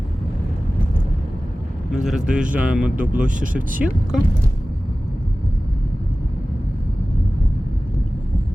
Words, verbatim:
Ми зараз доїжджаємо до площі Шевченка.